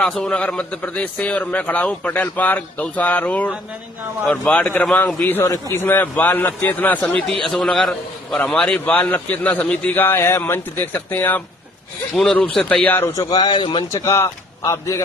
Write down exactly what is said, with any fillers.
आशोकनगर मध्य प्रदेश से और मैं खड़ा हूँ पटेल पार्क गौशाला रोड और वार्ड क्रमांक बीस और इक्कीस में बाल नव चेतना समिति अशोकनगर। और हमारी बाल नव चेतना समिति का यह मंच देख सकते हैं आप, पूर्ण रूप से तैयार हो चुका है। मंच का आप देख